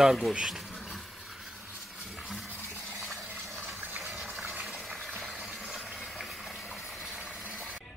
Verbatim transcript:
गोश्त।